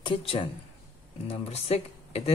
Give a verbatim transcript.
kitchen. Number six, it is